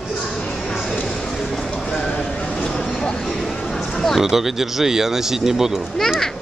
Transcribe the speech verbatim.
Ну только держи, я носить не буду. На.